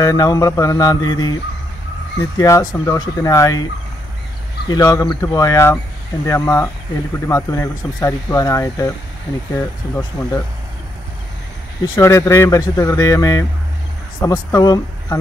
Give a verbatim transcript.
November പതിനൊന്നാം തീയതി നിത്യ സന്തോഷത്തിനായി ഈ ലോകം വിട്ടുപോയ എൻ്റെ അമ്മ ഏലിക്കുട്ടി മാത്തുവിനെ കുറിച്ച് സംസാരിക്കുവാനായിട്ട് എനിക്ക് സന്തോഷമുണ്ട്. ഈശോയുടെ എത്രയും പരിശുദ്ധ ഹൃദയമേ, സമസ്തവും